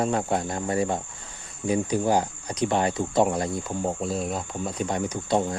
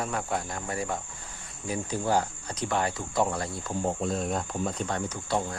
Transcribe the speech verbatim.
นั่นมากกว่านะไม่ได้แบบเน้นถึงว่าอธิบายถูกต้องอะไรนี้ผมบอกเลยว่าผมอธิบายไม่ถูกต้องนะ